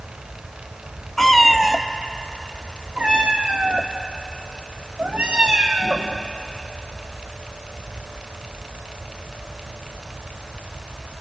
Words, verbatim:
(no speech)